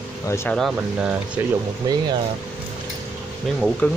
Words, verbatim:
Rồi sau đó mình uh, sử dụng một miếng uh, miếng mũ cứng